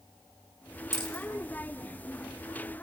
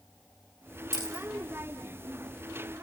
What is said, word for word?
(no speech)